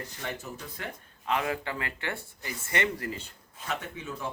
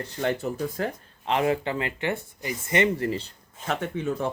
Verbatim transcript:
সেলাই চলতেছে। আরও একটা ম্যাট্রেস, এই সেম জিনিস, সাথে পিলো টপ